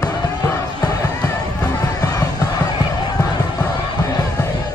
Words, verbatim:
(no speech)